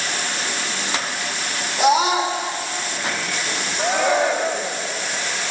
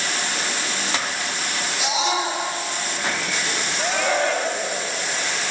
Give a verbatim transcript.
(no speech)